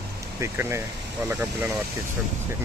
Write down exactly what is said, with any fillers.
ఇక్కడనే వాళ్ళ కంపెనీలో వర్క్ చేస్తాడు.